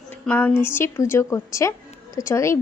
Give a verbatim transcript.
মাও নিশ্চয়ই পুজো করছে। তো চলো